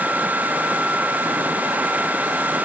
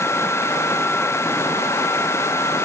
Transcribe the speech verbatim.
(no speech)